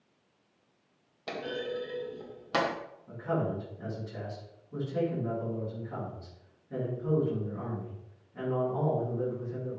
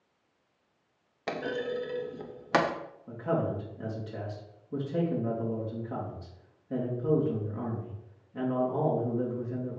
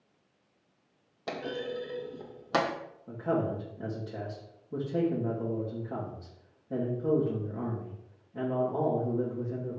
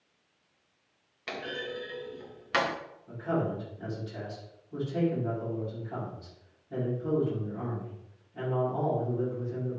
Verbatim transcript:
A Covenant, as a test, was taken by the Lords and Commons, and imposed on their army, and on all who lived within their